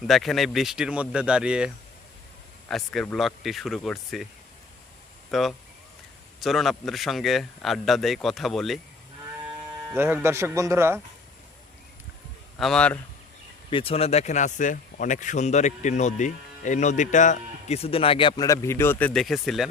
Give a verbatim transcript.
দেখেন এই বৃষ্টির মধ্যে দাঁড়িয়ে আজকের ব্লগটি শুরু করছি। তো চলুন আপনাদের সঙ্গে আড্ডা দেই, কথা বলি। যাই হোক দর্শক বন্ধুরা, আমার পিছনে দেখেন আছে অনেক সুন্দর একটি নদী। এই নদীটা কিছুদিন আগে আপনারা ভিডিওতে দেখেছিলেন।